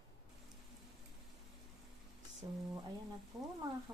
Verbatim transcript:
So, ayan na po mga